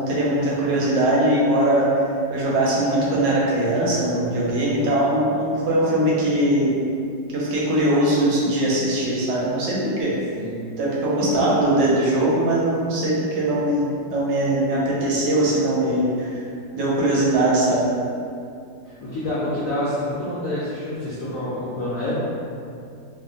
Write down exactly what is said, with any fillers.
não teria muita curiosidade, embora eu jogasse muito quando era criança, no videogame e tal, não foi um filme que, que eu fiquei curioso de assistir, sabe? Não sei por quê. Sim. Até porque eu gostava do, do jogo, mas não sei porque não me, não me, me apeteceu, assim, não me deu curiosidade, sabe? O que dá, o que dá assim, muita vontade de assistir, não sei se tu acompanhou na época,